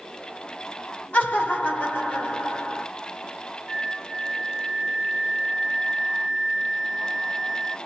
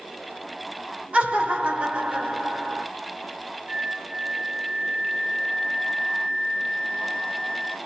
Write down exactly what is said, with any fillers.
(no speech)